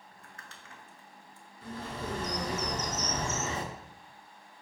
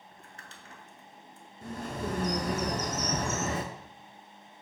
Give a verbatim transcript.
(no speech)